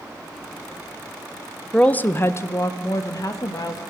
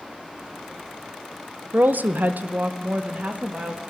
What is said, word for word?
Girls who had to walk more than half a mile to